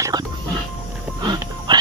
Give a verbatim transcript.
Likod.